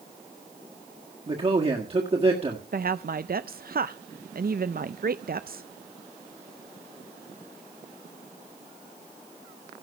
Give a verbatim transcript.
The Kohen took the victim. They have my depths, ha, and even my great depths.